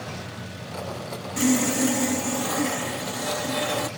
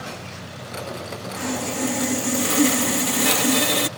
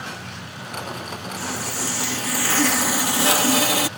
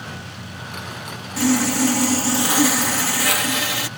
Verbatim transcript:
(no speech)